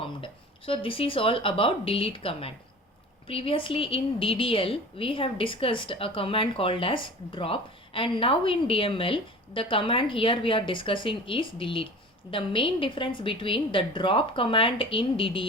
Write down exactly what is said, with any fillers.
formed. So this is all about delete command. Previously in D D L we have discussed a command called as drop, and now in D M L the command here we are discussing is delete. The main difference between the drop command in D D